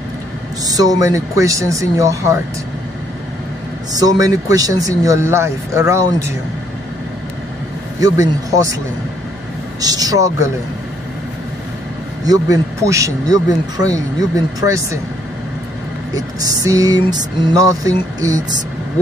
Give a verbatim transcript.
So many questions in your heart. So many questions in your life around you. You've been hustling, struggling. You've been pushing, you've been praying, you've been pressing. It seems nothing is